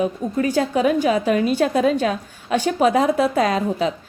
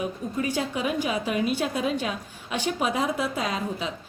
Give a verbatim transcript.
उकडीच्या करंज्या, तळणीच्या करंज्या असे पदार्थ तयार होतात.